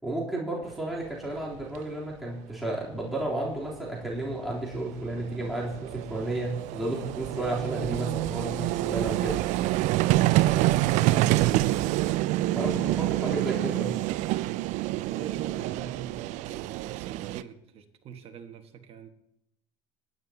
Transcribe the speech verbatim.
وممكن برضه الصنايعي اللي كان شغال عند الراجل اللي انا كنت شا- بتدرب عنده مثلا، اكلمه عندي شغل فلاني تيجي معايا الفلوس الفلانيه، زودوا في الفلوس شويه عشان اهلي مثلا شغل فلاني وكده. انا كنت بفكر في حاجه زي كده. ده شغل حلو عامة، إنك تكون شغال لنفسك يعني.